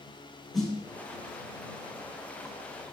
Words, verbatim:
(no speech)